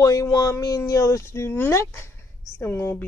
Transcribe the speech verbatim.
Boy, you want me and the others to do next? Still gonna be